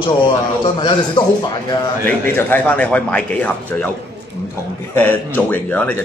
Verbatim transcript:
錯啊！真係有陣時都好煩㗎。你你就睇翻，你可以買幾盒就有唔同嘅造型樣，你就。